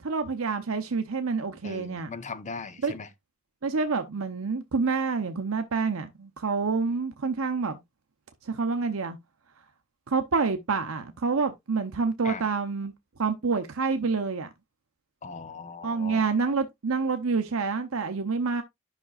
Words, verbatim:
ถ้าเราพยายามใช้ชีวิตให้มันโอเคเนี่ยมันทำได้ใช่ไหมไม่ใช่แบบเหมือนคุณแม่อย่างคุณแม่แป้งอ่ะเขาค่อนข้างแบบใช้คำว่าไงเดียวเขาปล่อยปะเขาแบบเหมือนทำตัวตามความป่วยไข้ไปเลยอ่ะอ๋องานนั่งรถนั่งรถวีลแชร์ตั้งแต่อายุไม่มาก